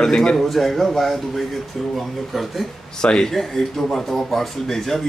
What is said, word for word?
कर देंगे, हो जाएगा वाया दुबई के थ्रू हम लोग करते। सही है, एक दो मरतबा पार्सल भेजा।